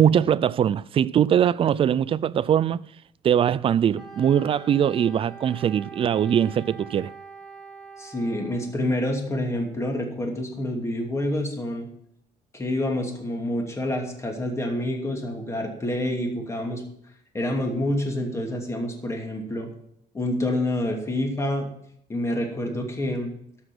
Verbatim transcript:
muchas plataformas. Si tú te das a conocer en muchas plataformas, te vas a expandir muy rápido y vas a conseguir la audiencia que tú quieres. Sí, mis primeros, por ejemplo, recuerdos con los videojuegos son que íbamos como mucho a las casas de amigos a jugar Play, jugábamos, éramos muchos, entonces hacíamos, por ejemplo, un torneo de FIFA y me recuerdo que